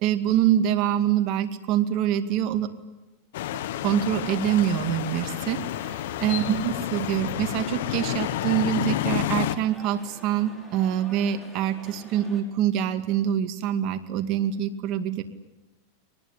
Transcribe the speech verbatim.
Eee, bunun devamını belki kontrol ediyor ola kontrol edemiyor olabilirsin. Eee, nasıl diyorum? Mesela çok geç yattığın gün tekrar erken kalksan, eee, ve ertesi gün uykun geldiğinde uyusan belki o dengeyi kurabilir